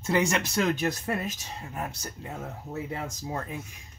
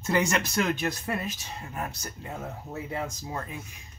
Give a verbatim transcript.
Today's episode just finished, and I'm sitting down to lay down some more ink